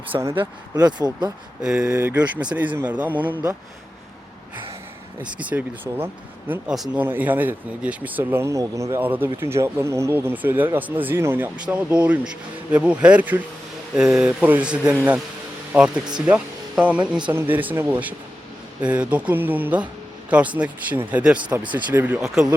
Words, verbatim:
hapishanede Ledfold'la e, görüşmesine izin verdi ama onun da eski sevgilisi olanın aslında ona ihanet ettiğini, geçmiş sırlarının olduğunu ve aradığı bütün cevapların onda olduğunu söyleyerek aslında zihin oyunu yapmıştı ama doğruymuş. Ve bu Herkül e, projesi denilen artık silah tamamen insanın derisine bulaşıp e, dokunduğunda karşısındaki kişinin, hedef tabii seçilebiliyor, akıllı